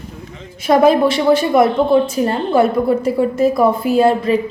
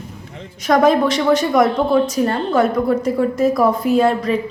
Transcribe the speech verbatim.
সবাই বসে বসে গল্প করছিলাম, গল্প করতে করতে কফি আর ব্রেড